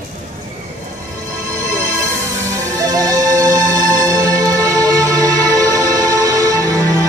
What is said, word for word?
(no speech)